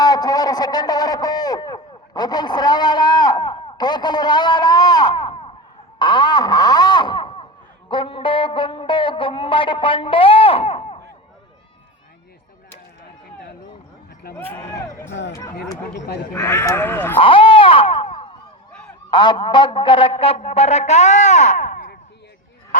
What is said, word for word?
చివరి సెకండ్ వరకు విజిల్స్ రావాలా, కేకలు రావాలా. ఆహా గుండు గుండు గుమ్మడి పండు అబ్బగ్గరక బరక